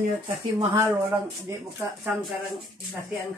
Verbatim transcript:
Kasi mahal, walang, di mo ka, sangkarang, kasi ang